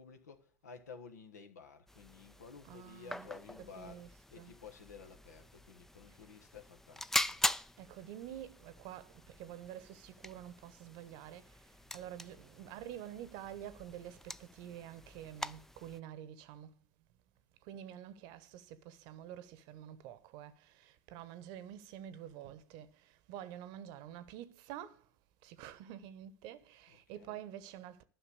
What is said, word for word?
pubblico ai tavolini dei bar, quindi in qualunque ah, dia trovi un bar e ti puoi sedere all'aperto, quindi per un turista è fantastico. Ecco, dimmi qua, perché voglio andare sul sicuro, non posso sbagliare. Allora, arrivano in Italia con delle aspettative anche culinarie, diciamo. Quindi mi hanno chiesto se possiamo, loro si fermano poco, eh, però mangeremo insieme due volte. Vogliono mangiare una pizza, sicuramente, e poi invece un'altra